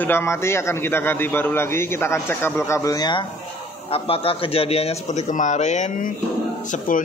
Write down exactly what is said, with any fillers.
Sudah mati, akan kita ganti baru lagi. Kita akan cek kabel-kabelnya apakah kejadiannya seperti kemarin, spoolnya